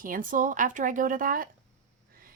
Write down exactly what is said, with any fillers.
cancel after I go to that.